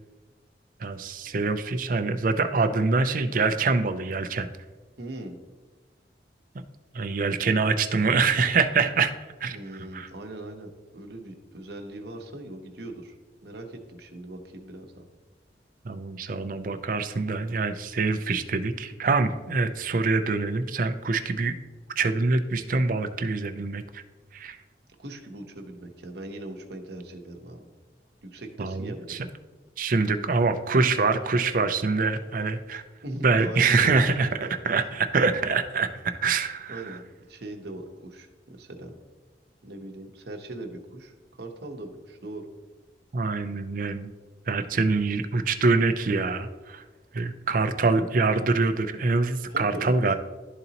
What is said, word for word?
Ya sailfish hani zaten adından şey yelken balığı yelken. Hmm. Yani yelkeni açtı mı? Hmm, aynen aynen. Öyle bir özelliği varsa o gidiyordur. Merak ettim şimdi bakayım birazdan. Tamam sen ona bakarsın da yani sailfish dedik. Tamam evet soruya dönelim. Sen kuş gibi uçabilmek mi istiyorsun balık gibi yüzebilmek mi? Kuş gibi uçabilmek ya. Ben yine uçmayı tercih ederim abi. Yüksektesin ya Vallahi bir de. şi- Şimdi ama kuş var kuş var şimdi hani ben Aynen öyle. Aynen. Şey de var kuş mesela. Ne bileyim. Serçe de bir kuş. Kartal da bir kuş. Doğru. aynen yani Serçenin uçtuğu ne ki ya? E, Kartal yardırıyordur. En hızlısı Kartal Tabii. galiba.